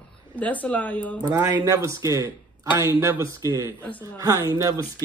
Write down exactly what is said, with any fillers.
That's a lie, y'all. But I ain't never scared. I ain't never scared. That's a lie. I ain't never scared.